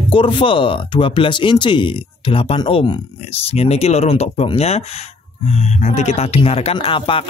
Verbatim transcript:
Kurva dua belas inci delapan ohm. Ngene iki lho untuk boxnya. Nanti kita dengarkan apa